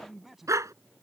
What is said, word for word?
Getting better.